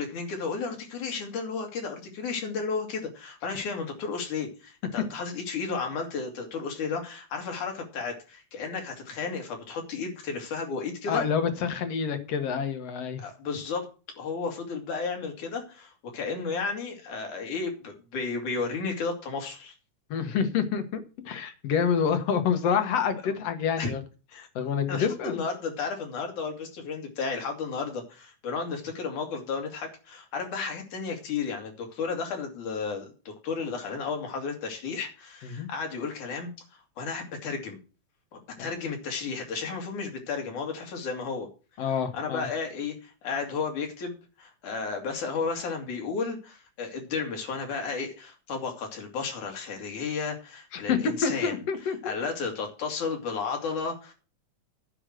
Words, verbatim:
اتنين كده وقول لي ارتكيوليشن ده اللي هو كده، ارتكيوليشن ده اللي هو كده. انا مش فاهم انت بترقص ليه؟ انت حاطط ايد في ايد وعمال ترقص ليه؟ ده عارف الحركه بتاعت كانك هتتخانق فبتحط ايد تلفها جوه ايد اه كده. لو بتسخن ايدك كده، ايوه ايوه. بالظبط، هو فضل بقى يعمل كده وكانه يعني آه ايه ب- بي- بيوريني كده التمفصل. جامد والله. بصراحة حقك تضحك يعني، رغم انك انا لحد بتسأل. النهارده، انت عارف النهارده هو البيست فريند بتاعي لحد النهارده، بنقعد نفتكر الموقف ده ونضحك. عارف بقى حاجات تانية كتير، يعني الدكتوره دخلت، الدكتور اللي دخل لنا اول محاضره تشريح مهم. قعد يقول كلام وانا قاعد بترجم، بترجم التشريح. التشريح المفروض مش بيترجم، هو بيتحفظ زي ما هو. اه انا بقى اه. ايه ايه قاعد هو بيكتب، آه بس هو مثلا بيقول آه الدرمس، وانا بقى ايه طبقة البشرة الخارجية للإنسان التي تتصل بالعضلة